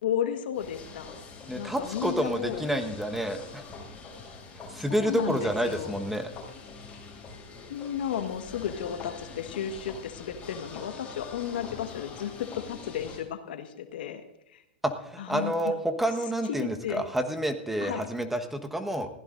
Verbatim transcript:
折れそうでした。ね、立つこともできないんじゃね、滑るどころじゃないですもんね。みんなはもうすぐ上達してシューシュって滑ってるのに、私は同じ場所でずっと立つ練習ばっかりしてて、あ、あの、なんか他のなんていうんですか、初めてはい。始めた人とかも